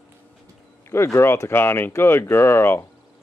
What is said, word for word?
Good girl, Takani. Good girl.